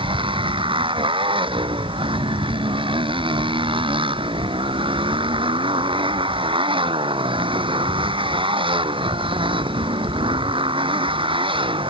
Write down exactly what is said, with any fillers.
(no speech)